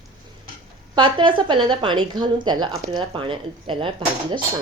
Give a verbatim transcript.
पातळ असं पहिल्यांदा पाणी घालून त्याला आपल्याला पाण्या त्याला भाजीला